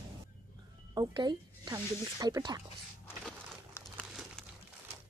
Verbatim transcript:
Okay, time to get these paper towels.